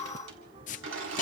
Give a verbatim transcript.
(no speech)